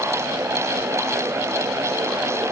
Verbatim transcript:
(no speech)